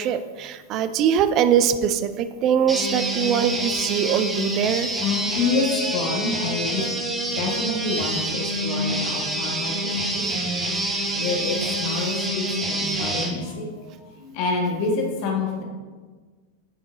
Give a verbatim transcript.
trip. Uh, do you have any specific things that you want to see or do there? Um, in this one, I would definitely want to explore the Ottoman history with its knowledge and sovereignty, and visit some of